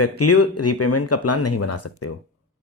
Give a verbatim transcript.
Effective repayment का plan नहीं बना सकते हो।